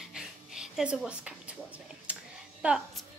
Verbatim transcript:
There's a wasp coming towards me. But